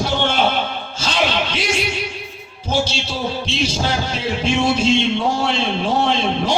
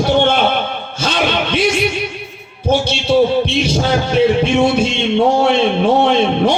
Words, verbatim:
ছাত্ররা হার প্রকৃত পীর সাহেবদের বিরোধী নয় নয় নয়।